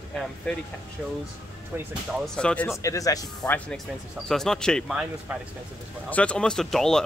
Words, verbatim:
Um, thirty capsules, twenty-six dollars. So, so it's it, is, not, it is actually quite an expensive supplement. So it's not cheap. Mine was quite expensive as well. So it's almost a dollar